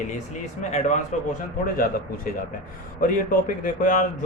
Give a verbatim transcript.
लिए, इसलिए इसमें एडवांस पे क्वेश्चन थोड़े ज़्यादा पूछे जाते हैं। और ये टॉपिक देखो यार,